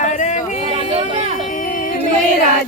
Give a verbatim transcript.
मेरा